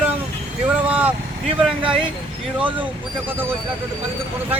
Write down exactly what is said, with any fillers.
తీవ్రమా తీవ్రంగా ఈరోజు పూచకొత్తకు వచ్చినటువంటి పరిస్థితి కొనసాగి